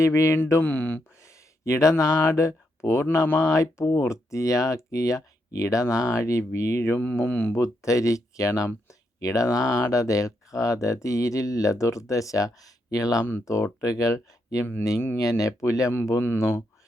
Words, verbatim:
വീണ്ടും ഇടനാട് പൂർണ്ണമായി പൂർത്തിയാക്കിയ ഇടനാഴി വീഴും മുമ്പുദ്ധരിക്കണം. ഇടനാടതേൽക്കാതെ തീരില്ല ദുർദശ, ഇളം തോട്ടുകൾ ഇന്നിങ്ങനെ പുലമ്പുന്നു.